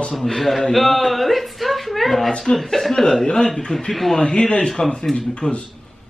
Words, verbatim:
Something like that, eh? Oh, that's tough, man. No, it's good, it's good, you know, because people want to hear those kind of things because